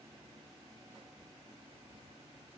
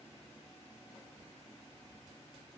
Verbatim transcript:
(no speech)